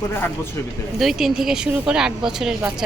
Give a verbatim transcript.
করে আট বছরের ভিতরে দুই তিন থেকে শুরু করে আট বছরের বাচ্চা